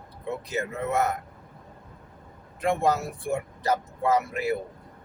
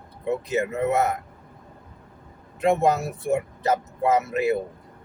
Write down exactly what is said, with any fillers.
เขาเขียนไว้ว่าระวังส่วนจับความเร็ว